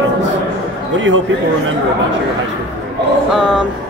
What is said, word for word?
What do you hope people remember about your high school career? Um,